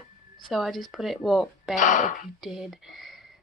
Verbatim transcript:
So I just put it, well, bad if you did.